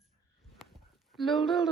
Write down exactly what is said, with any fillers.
Lol